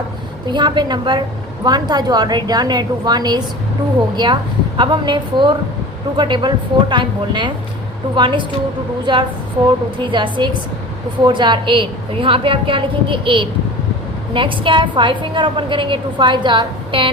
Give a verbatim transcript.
तो यहाँ पे नंबर वन था जो ऑलरेडी डन है, टू वन इज़ टू हो गया। अब हमने फोर टू का टेबल फोर टाइम बोलना है। To one is to, to to jar four, to three jar six, to four jar eight. तो यहाँ पे आप क्या लिखेंगे एट। नेक्स्ट क्या है, फाइव फिंगर ओपन करेंगे, टू फाइव जार टेन,